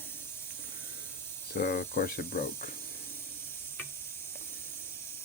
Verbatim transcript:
So of course it broke.